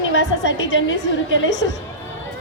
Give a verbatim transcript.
निवासासाठी ज्यांनी सुरू केले